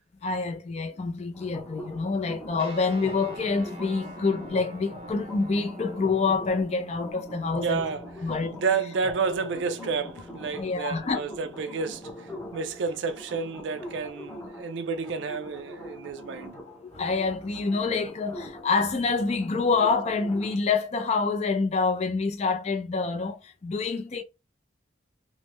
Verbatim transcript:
I agree. I completely agree. You know, like uh, when we were kids, we could like we couldn't wait to grow up and get out of the house and see Yeah, the world. that that was the biggest trap. Like Yeah, that was the biggest misconception that can anybody can have i- in his mind. I agree. You know, like uh, as soon as we grew up and we left the house, and uh, when we started, uh, you know, doing things.